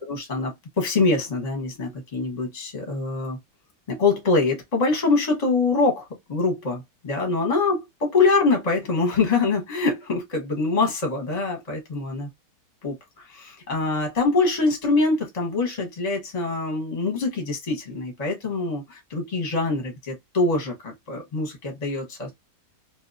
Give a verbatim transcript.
Потому что она п повсеместно, да, не знаю, какие-нибудь, э, Coldplay. Это по большому счёту рок-группа, да, но она популярна, поэтому, да, она как бы, ну, массово, да, поэтому она поп. А, там больше инструментов, там больше отделяется музыки действительно, и поэтому другие жанры, где тоже как бы музыке отдаётся